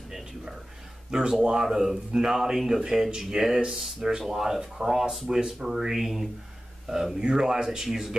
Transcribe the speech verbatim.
into her. There's a lot of nodding of heads yes. There's a lot of cross whispering. Um, you realize that she's